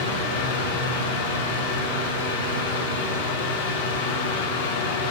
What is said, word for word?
(no speech)